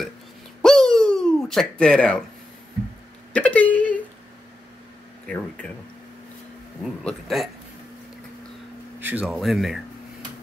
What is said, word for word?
Woo! Check that out. Dippity! Here we go. Ooh, look at that. She's all in there.